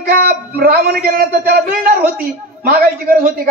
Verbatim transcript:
का रामाने केल्यानंतर त्याला मिळणार होती, मागायची गरज होती का?